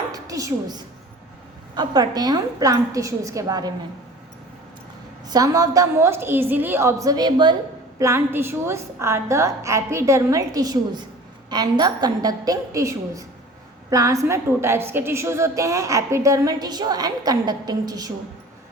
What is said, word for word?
Plant tissues. अब पढ़ते हैं हम प्लांट टिश्यूज़ के बारे में। सम of the most easily observable plant tissues are the epidermal tissues and the conducting tissues. Plants में टू टाइप्स के टिश्यूज़ होते हैं, epidermal tissue and conducting tissue.